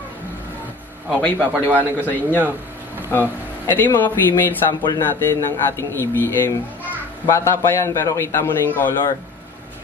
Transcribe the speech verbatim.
Okay, papaliwanag ko sa inyo. Oh. Ito yung mga female sample natin ng ating E B M. Bata pa yan pero kita mo na yung color.